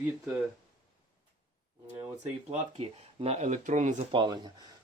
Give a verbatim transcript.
від оцієї платки на електронне запалення.